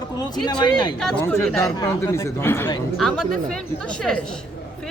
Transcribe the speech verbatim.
কোনো সিনেমাই নাই, ধ্বংসের দ্বার প্রান্তে নিচে ধ্বংস, আমাদের ফিল্ম তো শেষ।